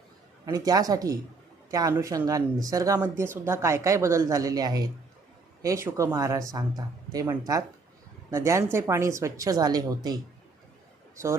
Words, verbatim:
आणि त्यासाठी त्या अनुषंगाने निसर्गामध्ये सुद्धा काय काय बदल झालेले आहेत हे शुक महाराज सांगतात. ते म्हणतात, नद्यांचे पाणी स्वच्छ झाले होते,